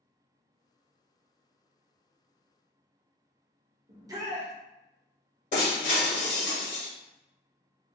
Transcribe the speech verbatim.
(no speech)